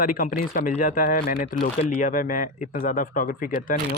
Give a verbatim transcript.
सारी कंपनीज़ का मिल जाता है। मैंने तो लोकल लिया हुआ है, मैं इतना ज़्यादा फ़ोटोग्राफी करता नहीं हूँ।